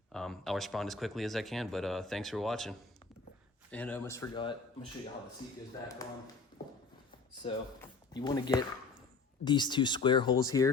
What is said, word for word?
Um, I'll respond as quickly as I can, but uh, thanks for watching. And I almost forgot, I'm gonna show you how the seat goes back on. So you wanna get these two square holes here.